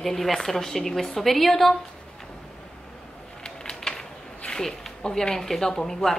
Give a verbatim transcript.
dell'Yves Rocher di questo periodo, che ovviamente dopo mi guardo